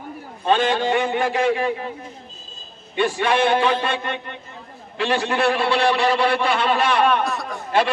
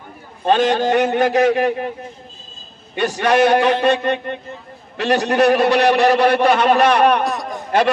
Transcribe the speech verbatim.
অনেক দিন থেকে ইসরায়েল কর্তৃক ফিলিস্তিনের উপরে বর্বরিত হামলা এবং